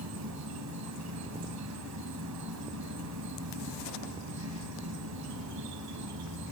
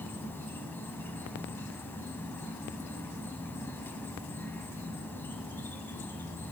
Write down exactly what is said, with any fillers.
(no speech)